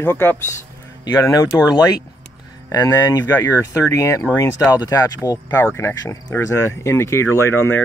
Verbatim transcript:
hookups. You got an outdoor light, and then you've got your thirty amp marine style detachable power connection. There's an indicator light on there.